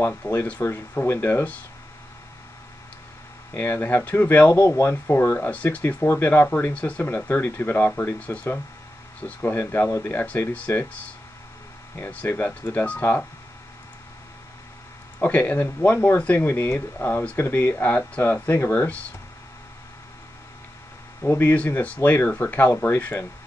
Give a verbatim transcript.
want the latest version for Windows. And they have two available, one for a sixty-four bit operating system and a thirty-two bit operating system. So let's go ahead and download the x eighty-six and save that to the desktop. Okay, and then one more thing we need uh, is going to be at uh, Thingiverse. We'll be using this later for calibration.